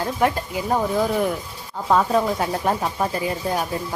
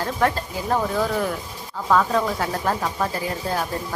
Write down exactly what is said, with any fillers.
but என்ன ஒரே ஒரு பார்க்குறவங்க கண்ணுக்கெலாம் தப்பாக தெரியறது அப்படின்னு